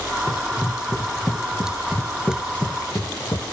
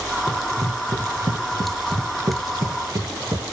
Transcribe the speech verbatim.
(no speech)